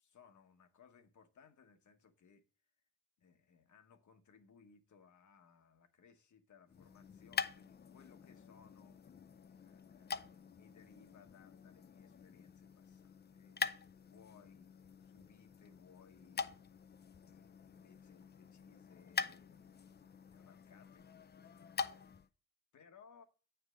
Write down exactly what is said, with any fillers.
sono una cosa importante nel senso che eh, hanno contribuito alla crescita, alla formazione, quindi quello che sono eh, mi deriva da, dalle mie esperienze passate, vuoi subite, vuoi invece decise, cavalcate. Però